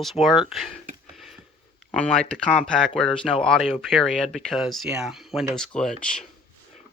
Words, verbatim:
work, unlike the compact where there's no audio period because, yeah, Windows glitch.